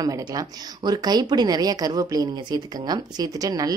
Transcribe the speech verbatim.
நம்ம எடுக்கலாம். ஒரு கைப்பிடி நிறைய கருவேப்பிலையை நீங்கள் சேர்த்துக்கோங்க. சேர்த்துட்டு நல்ல